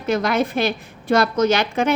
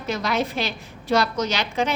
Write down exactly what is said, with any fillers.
के वाइफ हैं जो आपको याद कर रहे हैं।